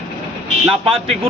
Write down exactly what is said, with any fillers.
నా పార్టీ